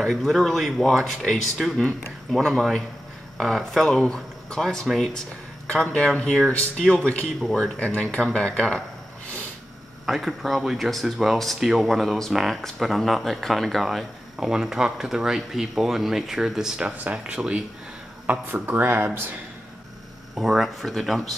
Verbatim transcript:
I literally watched a student, one of my uh, fellow classmates, come down here, steal the keyboard, and then come back up. I could probably just as well steal one of those Macs, but I'm not that kind of guy. I want to talk to the right people and make sure this stuff's actually up for grabs or up for the dumpster.